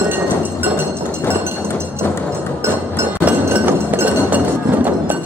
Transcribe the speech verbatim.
(no speech)